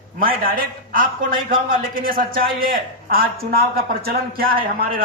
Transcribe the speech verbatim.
मैं डायरेक्ट आपको नहीं कहूंगा, लेकिन ये सच्चाई है। आज चुनाव का प्रचलन क्या है हमारे